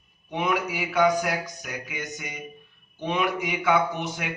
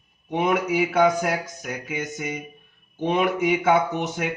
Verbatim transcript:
कोण ए का सेक सेक ए से, कोण ए का कोसेक